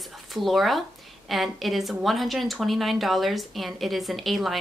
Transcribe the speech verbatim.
Flora, and it is one hundred twenty-nine dollars, and it is an A-line.